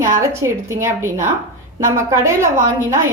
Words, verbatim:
அரைச்சி எடுத்தீங்க அப்படின்னா நம்ம கடையில் வாங்கினா